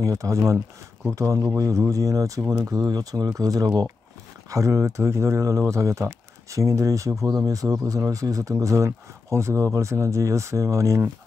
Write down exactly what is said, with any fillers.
이었다. 하지만 국토한 후보의 루지애나 지부는 그 요청을 거절하고 하루를 더 기다려달라고 하겠다. 시민들의 슈퍼덤에서 벗어날 수 있었던 것은 홍수가 발생한 지 엿새 만인